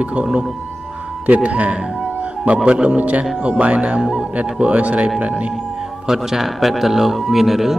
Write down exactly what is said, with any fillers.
khổ nụ tiệt thả mà bất lông chắc ở bài nam mùi đã thua ở sài bạch này phật trả bạch tà lộc miền ở rứ